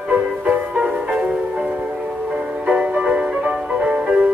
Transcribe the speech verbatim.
(no speech)